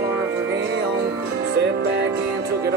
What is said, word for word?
For me, sit back and took it